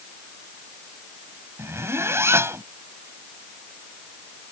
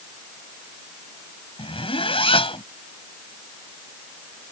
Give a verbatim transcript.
(no speech)